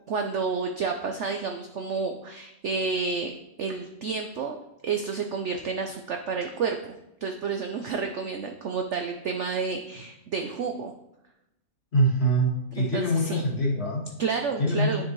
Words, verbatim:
Cuando ya pasa, digamos, como eh, el tiempo, esto se convierte en azúcar para el cuerpo. Entonces, por eso nunca recomiendan como tal el tema de, del jugo. Ujú. Y tiene Entonces, mucho sí, sentido, ¿ah? claro, Tiene mucho claro.